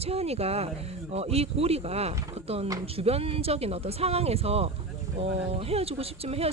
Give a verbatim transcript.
채연이가 어, 이 고리가 어떤 주변적인 어떤 상황에서 어, 헤어지고 싶지만 헤어지고